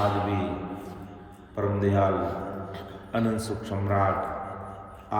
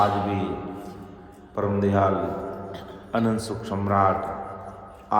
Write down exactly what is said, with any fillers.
आज भी परम दयाल अनंत सुख सम्राट